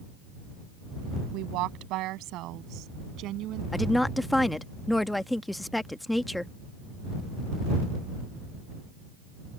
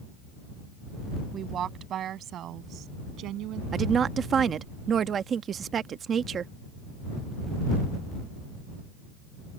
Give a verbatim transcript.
We walked by ourselves. Genuine. I did not define it, nor do I think you suspect its nature.